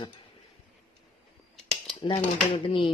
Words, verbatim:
ഇത് അങ്ങോട്ടും ഇങ്ങോട്ടും നീ